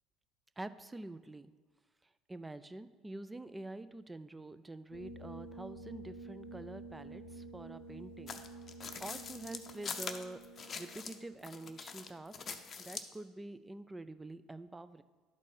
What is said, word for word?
Absolutely. Imagine using A I to genero- generate a thousand different color palettes for a painting, or to help with the repetitive animation tasks that could be incredibly empowering.